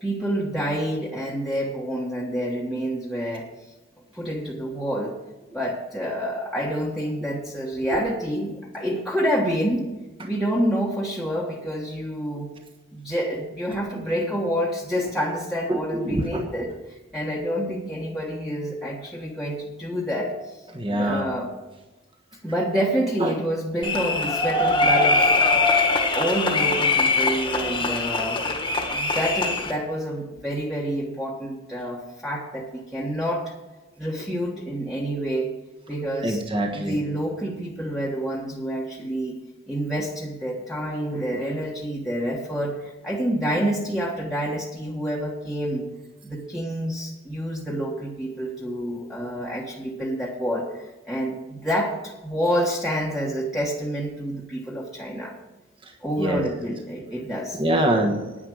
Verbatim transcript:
people died and their bones and their remains were put into the wall. But uh, I don't think that's a reality. It could have been. We don't know for sure because you ju- you have to break a wall to just understand what is beneath it, and I don't think anybody is actually going to do that. Yeah. Uh, but definitely, it was built on the sweat and blood of all the local people, and uh, that is that was a very very important uh, fact that we cannot refute in any way, because the Exactly. local people were the ones who actually invested their time, their energy, their effort. I think dynasty after dynasty, whoever came, the kings used the local people to uh, actually build that wall, and that wall stands as a testament to the people of China. Overall, it, Yes. will- it, it does. Yeah.